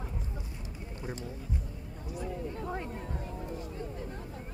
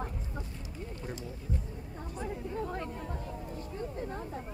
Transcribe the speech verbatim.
これも